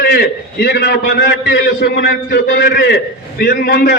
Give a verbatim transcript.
ಈಗ ನಾವು ಬನಹಟ್ಟಿಯಲ್ಲಿ ಸುಮ್ಮನೆ ತಿಳ್ಕೊಳ್ಳ್ರಿ ಇನ್ ಮುಂದೆ